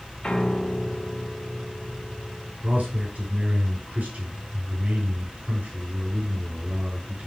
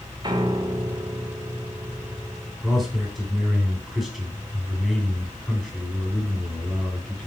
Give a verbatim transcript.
Prospect of marrying a Christian and remaining in the country you were living in allowed you to